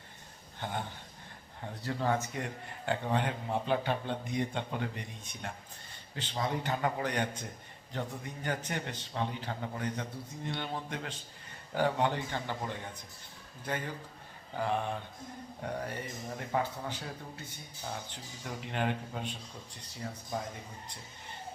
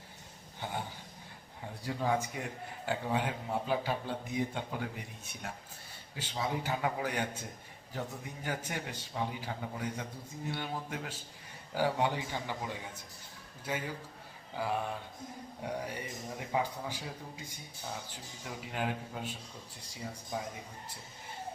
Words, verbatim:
ওই জন্য আজকে একেবারে মাফলার টাফলার দিয়ে তারপরে বেরিয়েছিলাম। বেশ ভালোই ঠান্ডা পড়ে যাচ্ছে, যত দিন যাচ্ছে বেশ ভালোই ঠান্ডা পড়ে যাচ্ছে। দু তিন দিনের মধ্যে বেশ ভালোই ঠান্ডা পড়ে গেছে। যাই হোক, আর এই মানে প্রার্থনা সেরেতে উঠেছি আর চুক্তিতেও ডিনারের প্রিপারেশন করছে। সিয়ান্স বাইরে ঘুরছে।